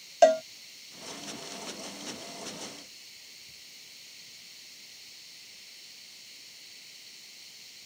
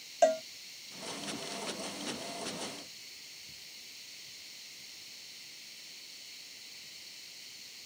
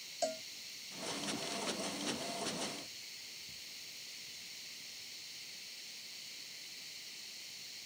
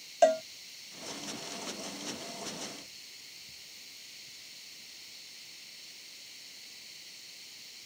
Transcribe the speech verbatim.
(no speech)